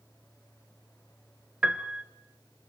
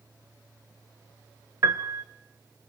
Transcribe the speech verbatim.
(no speech)